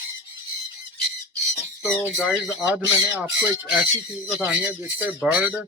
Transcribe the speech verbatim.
तो गाइस आज मैंने आपको एक ऐसी चीज बतानी है जिससे बर्ड